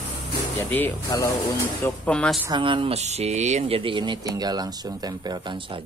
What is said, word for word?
Jadi kalau untuk pemasangan mesin, jadi ini tinggal langsung tempelkan saja.